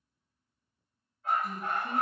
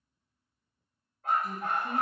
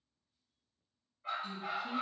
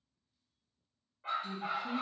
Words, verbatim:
Okay.